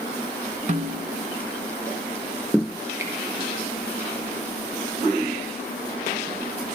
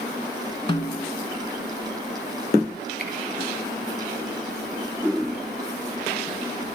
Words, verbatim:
(no speech)